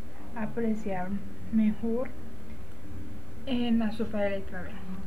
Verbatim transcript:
apreciar mejor en la sopa de letra B.